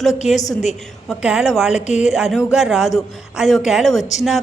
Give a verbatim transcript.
లో కేసు ఉంది. ఒకవేళ వాళ్ళకి అనువుగా రాదు. అది ఒకవేళ వచ్చినా